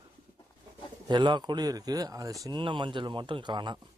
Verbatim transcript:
எல்லா கோழியும் இருக்குது, அது சின்ன மஞ்சள் மட்டும் காணோம்.